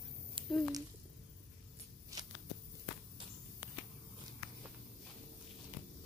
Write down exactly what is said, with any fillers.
Mm.